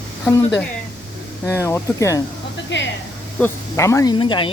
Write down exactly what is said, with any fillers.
탔는데 어떻게? 예, 어떻게? 어떻게? 또 나만 있는 게 아니에요.